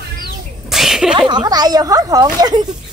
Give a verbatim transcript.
Nói họ có tay vô hết hồn chứ.